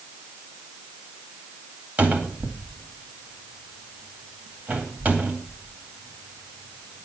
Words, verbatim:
(no speech)